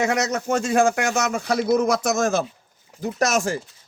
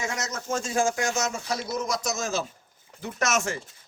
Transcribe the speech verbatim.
এখানে এক লাখ পঁয়ত্রিশ হাজার টাকা দাম, আপনার খালি গরু বাচ্চার দাম দুধটা আছে।